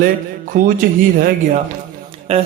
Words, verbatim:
ਖੂਹ 'ਚ ਹੀ ਰਹਿ ਗਿਆ।